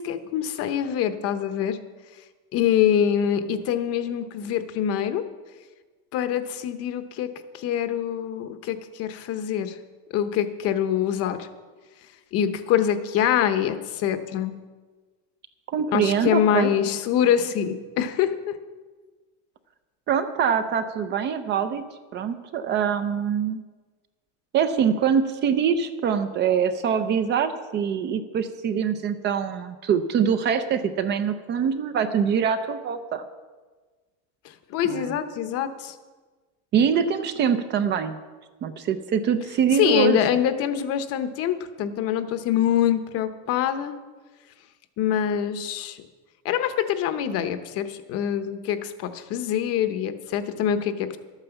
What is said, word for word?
sequer comecei a ver, estás a ver? E, e tenho mesmo que ver primeiro para decidir o que é que quero, o que é que quero fazer, o que é que quero usar e que cores é que há e etcétera. Acho que é Compreendo, ok. mais seguro assim. Pronto, está tá tudo bem, é válido, pronto. Hum, é assim, quando decidires, pronto, é só avisar-se e, e depois decidimos então tu- tudo o resto, é assim, também no fundo vai tudo girar à tua volta, Pois, não é? exato, exato. E ainda temos tempo também, não precisa de ser tudo decidido Sim, ainda, hoje. ainda temos bastante tempo, portanto também não estou assim muito preocupada, mas era mais para ter já uma ideia, percebes? Eh, do que é que se pode fazer e etcétera. Também o que é que é